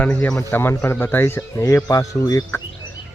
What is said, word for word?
છે, તમને પણ બતાવીશ. અને એ પાછું એક